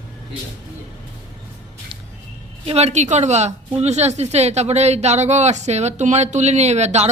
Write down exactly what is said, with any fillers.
এবার কি করবা? পুলিশ আসতেছে, তারপরে দারোগাও আসছে, এবার তোমার তুলে নিয়ে যাবে।